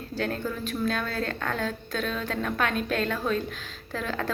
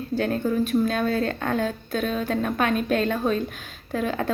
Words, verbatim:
जेणेकरून चिमण्या वगैरे आल्या तर त्यांना पाणी प्यायला होईल. तर आता